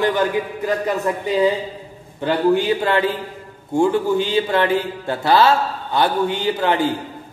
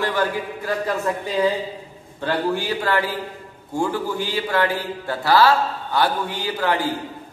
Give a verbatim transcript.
वर्गीकृत कर सकते हैं प्रगुहीय प्राणी, कूटगुहीय प्राणी तथा अगुहीय प्राणी।